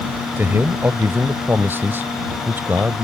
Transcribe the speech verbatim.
To him are given the promises which God